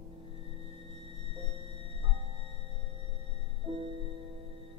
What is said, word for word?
(no speech)